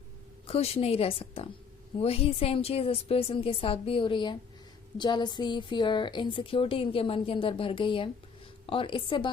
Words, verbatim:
खुश नहीं रह सकता। वही सेम चीज इस पर्सन के साथ भी हो रही है। जेलसी, फियर, इनसिक्योरिटी इनके मन के अंदर भर गई है और इससे